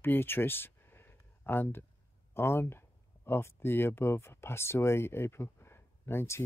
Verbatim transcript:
Beatrice, and on of the above passed away April nineteenth.